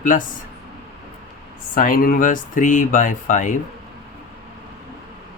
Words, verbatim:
plus sine inverse three by five